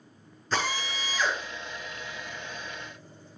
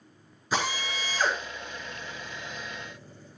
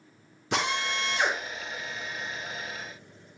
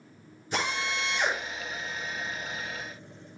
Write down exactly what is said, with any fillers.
(no speech)